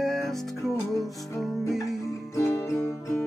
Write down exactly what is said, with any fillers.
Calls for me.